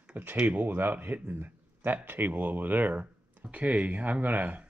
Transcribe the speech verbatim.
the table without hitting that table over there. Okay, I'm gonna